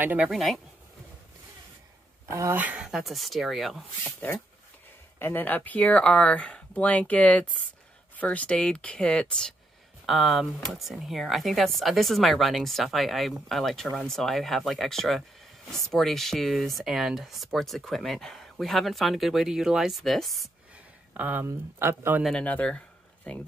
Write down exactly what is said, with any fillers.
them every night. Uh, that's a stereo up there. And then up here are blankets, first aid kit. Um, what's in here? I think that's, uh, this is my running stuff. I, I, I like to run, so I have like extra sporty shoes and sports equipment. We haven't found a good way to utilize this. Um, up, oh, and then another thing.